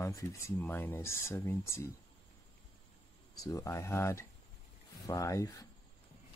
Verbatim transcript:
one hundred fifty minus seventy. So I had five